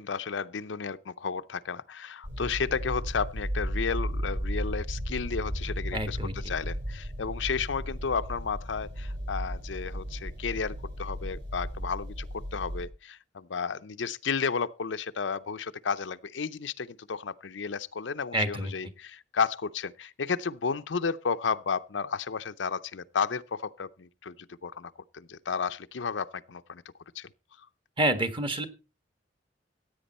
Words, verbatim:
কিন্তু আসলে আর দিন দুনিয়ার কোন খবর থাকে না। তো সেটাকে হচ্ছে আপনি একটা রিয়াল আ রিয়াল লাইফ স্কিল দিয়ে হচ্ছে সেটাকে রিপ্লেস একদমই করতে ঠিক। চাইলেন। এবং সেই সময় কিন্তু আপনার মাথায় আ যে হচ্ছে কেরিয়ার করতে হবে বা একটা ভালো কিছু করতে হবে বা নিজের স্কিল ডেভেলপ করলে সেটা ভবিষ্যতে কাজে লাগবে। এই জিনিসটা কিন্তু তখন আপনি রিয়ালাইজ করলেন এবং সেই একদমই অনুযায়ী ঠিক। কাজ করছেন। এক্ষেত্রে বন্ধুদের প্রভাব বা আপনার আশেপাশে যারা ছিলেন তাদের প্রভাবটা আপনি একটু যদি বর্ণনা করতেন যে তারা আসলে কিভাবে আপনাকে অনুপ্রাণিত করেছিল? হ্যাঁ, দেখুন আসলে